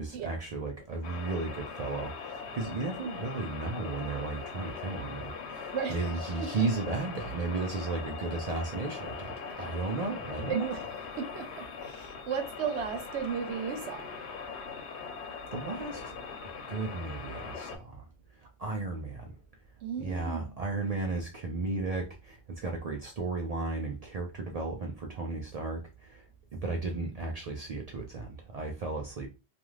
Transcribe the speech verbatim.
is yeah. actually like a really good fellow. Because you never really know when they're like trying to kill him. Right. Maybe he, he's a bad guy. Maybe this is like a good assassination attempt. I don't know. I don't know. What's the last good movie you saw? The last good movie I saw? Iron Man. Yeah. yeah, Iron Man is comedic. It's got a great storyline and character development for Tony Stark. But I didn't actually see it to its end. I fell asleep